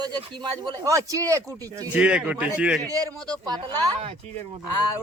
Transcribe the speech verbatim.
যে কি মাছ বলে ও চিড়ে কুটি চিড়ে কুটি চিড়ে চিড়ের মতো পাতলা আর